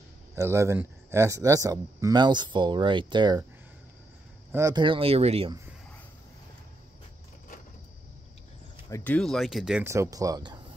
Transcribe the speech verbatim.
eleven S. That's a mouthful right there. Uh, apparently iridium. I do like a Denso plug.